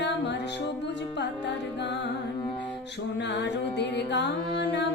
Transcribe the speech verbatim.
আমার সবুজ পাতার গান, সোনা রোদের গান।